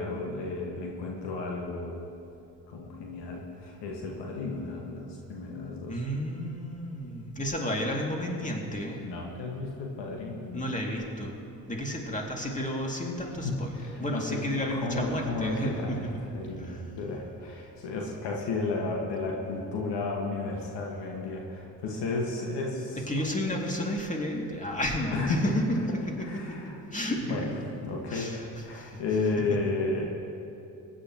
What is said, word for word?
Pero, eh, le encuentro algo como genial. Es El Padrino, la- las primeras dos. Mm, esa todavía la tengo pendiente. No, ¿te has visto El Padrino? No la he visto. ¿De qué se trata? Sí, pero sin tanto spoiler. Bueno, sé que dirá mucha muerte. Es casi de la, de la cultura universal hoy en día. Pues es, es... Es que yo soy una persona diferente. Ay, no. Bueno, ok. Eh,